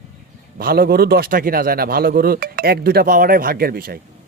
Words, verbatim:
ভালো গরু দশটা কিনা যায় না, ভালো গরু এক দুইটা পাওয়াটাই ভাগ্যের বিষয়।